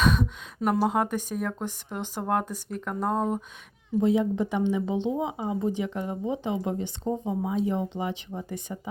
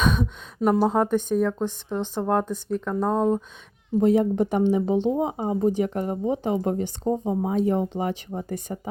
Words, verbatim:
намагатися якось спросувати свій канал. Бо як би там не було, а будь-яка робота обов'язково має оплачуватися.